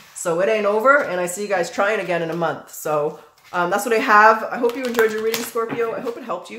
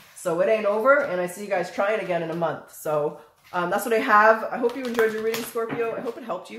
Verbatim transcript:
So it ain't over, and I see you guys trying again in a month. So um, that's what I have. I hope you enjoyed your reading, Scorpio. I hope it helped you.